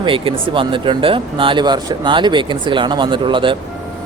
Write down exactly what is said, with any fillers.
Vacancy വന്നിട്ടുണ്ട്. നാല് വർഷ നാല് വേക്കൻസികളാണ് വന്നിട്ടുള്ളത്.